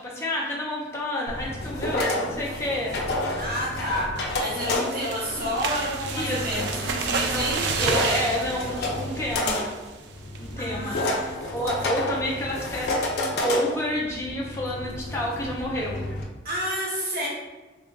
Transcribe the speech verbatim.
Assim, ah, Hannah Montana, High School Musical, não sei o quê. Ah, tá. Mas eu não tenho só um evento. É, não, um tema. Um tema. Ou, ou também aquelas festas over de fulano de tal que já morreu.